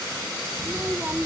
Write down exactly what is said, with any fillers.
No one